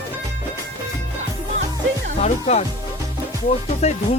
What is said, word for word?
Shahrukh Khan post তো সেই ধুম